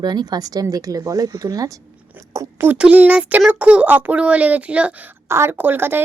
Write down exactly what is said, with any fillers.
রানী first time দেখলে বলো পুতুল নাচ? পুতুল নাচটা আমার খুব অপূর্ব লেগেছিল। আর কলকাতায়